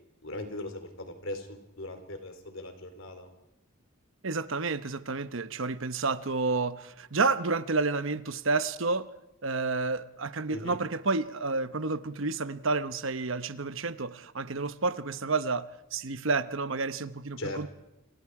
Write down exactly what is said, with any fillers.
sicuramente te lo sei portato appresso durante il resto della giornata. Esattamente, esattamente. Ci ho ripensato già durante l'allenamento stesso, ehm, ha cambiato no, Mh-mh. perché poi, uhm, quando dal punto di vista mentale non sei al cento per cento, anche nello sport questa cosa si riflette, no, magari sei un pochino più con Certo.